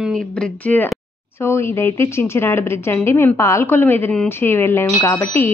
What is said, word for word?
ఈ bridge so ఇదైతే Chinchinada bridge అండి. మేము పాలకొల్లు మీద నుంచి వెళ్ళాము కాబట్టి